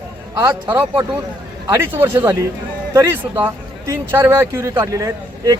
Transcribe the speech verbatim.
आज ठराव पाठवून अडीच वर्ष झाली तरी सुद्धा तीन चार वेळा क्युरी काढलेले आहेत. एक